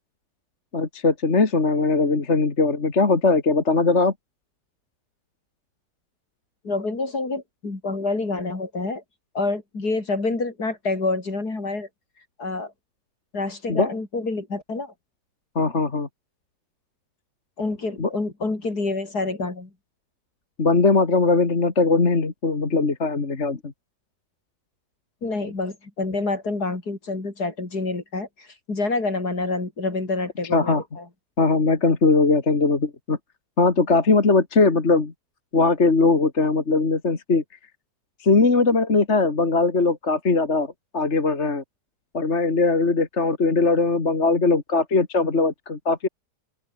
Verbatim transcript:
अच्छा, अच्छा, नहीं सुना है मैंने रविंद्र संगीत के बारे में। क्या होता है? क्या बताना जरा आप। रविंद्र संगीत बंगाली गाना होता है। और ये रविंद्रनाथ टैगोर जिन्होंने हमारे अ, राष्ट्रीय ब, गान को भी लिखा था ना, हाँ, हाँ, हाँ। उनके ब, उन, उनके दिए हुए सारे गाने। वंदे मातरम रविंद्रनाथ टैगोर ने ही लिख- मतलब लिखा है मेरे ख्याल से। नहीं, बं- वंदे मातरम बंकिम चंद्र चटर्जी ने लिखा है। जन गण मन रन- रविंद्रनाथ अच्छा, टैगोर ने हाँ, हाँ, लिखा है। हाँ, हाँ, मैं कंफ्यूज हो गया था इन दोनों के बीच में। हाँ, तो काफी मतलब अच्छे मतलब वहाँ के लोग होते हैं, मतलब इन द सेंस की सिंगिंग में तो मैंने देखा है बंगाल के लोग काफी ज्यादा आगे बढ़ रहे हैं। और मैं इंडियन आइडल भी देखता हूँ, तो इंडियन आइडल में बंगाल के लोग काफी अच्छा मतलब काफी